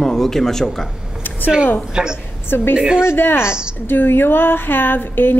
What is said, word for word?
もう受けましょうか。So, so before that, do you all have any